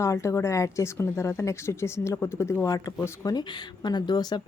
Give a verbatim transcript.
salt కూడా add చేసుకున్న తర్వాత నెక్స్ట్ వచ్చేసి ఇందులో కొద్ది కొద్దిగా వాటర్ పోసుకొని మన దోశ